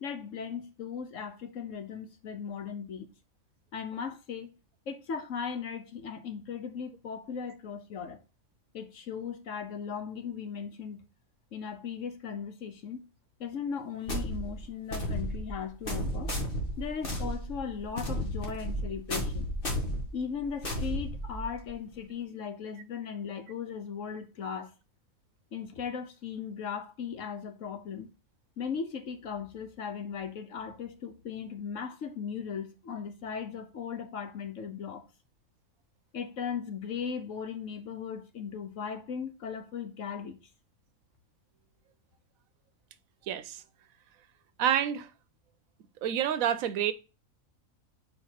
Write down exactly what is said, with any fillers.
that blends those African rhythms with modern beats. I must say, it's a high energy and incredibly popular across Europe. It shows that the longing we mentioned in our previous conversation isn't the only emotion the country has to offer. There is also a lot of joy and celebration. Even the street art in cities like Lisbon and Lagos is world class. Instead of seeing graffiti as a problem, many city councils have invited artists to paint massive murals on the sides of old apartmental blocks. It turns grey, boring neighborhoods into vibrant, colorful galleries. Yes. And uh, you know, that's a great